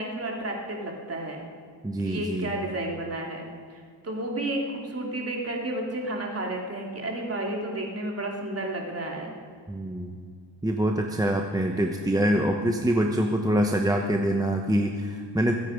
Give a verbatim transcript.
थोड़ा अट्रैक्टिव लगता है जी कि ये जी क्या डिजाइन बना है। तो वो भी एक खूबसूरती देख करके बच्चे खाना खा लेते हैं कि अरे भाई ये तो देखने में बड़ा सुंदर लग रहा है। हम्म, ये बहुत अच्छा आपने टिप्स दिया है। ऑब्वियसली बच्चों को थोड़ा सजा के देना कि मैंने